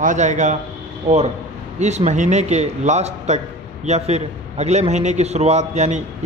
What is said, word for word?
आ जाएगा और इस महीने के लास्ट तक या फिर अगले महीने की शुरुआत यानी